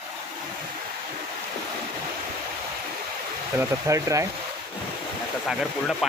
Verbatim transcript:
चला आता third try. आता सागर पूर्ण